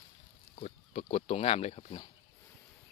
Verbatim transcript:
กดปรากฏตัวงามเลยครับพี่น้อง